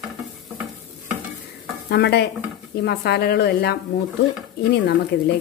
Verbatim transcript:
നമ്മുടെ ഈ മസാലകളും എല്ലാം മൂത്തു. ഇനി നമുക്കിതിലേക്ക്